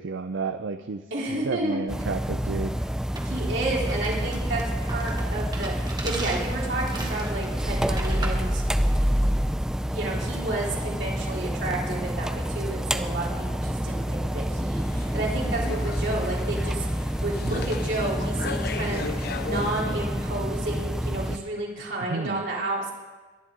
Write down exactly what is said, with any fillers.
you on that. Like he's, he's definitely an attractive dude. He is, and I think that's part of the. Because yeah, we're talking about like Ted Bundy, and you know he was eventually attractive in that way too, and so a lot of people just didn't think that he. And I think that's what with Joe. Like they just would look at Joe. He seems kind of non-imposing. You know, he's really kind on the outside.